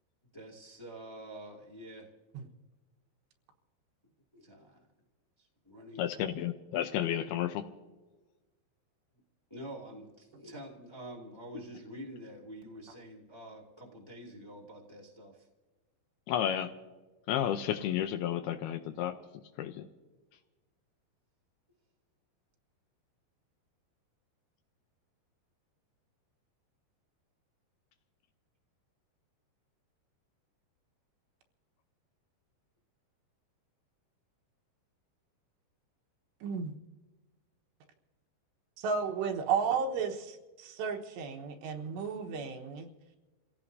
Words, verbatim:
Das uh, yeah. That's gonna be that's gonna be the commercial. No, I'm telling. Um, I was just reading that where you were saying uh, a couple days ago about that stuff. Oh yeah, oh, it was fifteen years ago with that guy at the docks. It's crazy. So with all this searching and moving,